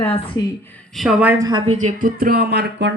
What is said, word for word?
আছি সবাই ভাবে যে পুত্র আমার